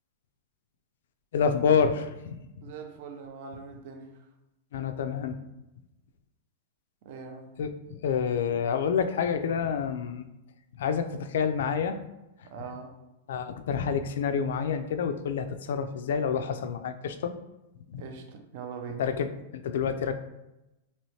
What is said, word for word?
إيه الأخبار؟ زي الفل يا معلم، الدنيا. أنا تمام. ايوه. أه هقول لك حاجة كده. أم، عايزك تتخيل معايا. اه. آه، أقترح عليك سيناريو معين كده وتقول لي هتتصرف إزاي لو ده حصل معاك. قشطة. قشطة، يلا أنت بينا. راكب أنت دلوقتي راكب